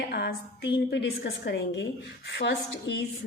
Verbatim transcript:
आज तीन पे डिस्कस करेंगे। First is